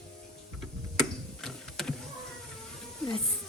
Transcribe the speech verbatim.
Yes.